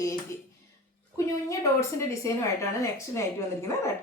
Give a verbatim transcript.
Eighty കുഞ്ഞു കുഞ്ഞു ഡോട്ട്സിൻ്റെ ഡിസൈനുമായിട്ടാണ് next night വന്നിരിക്കുന്നത്.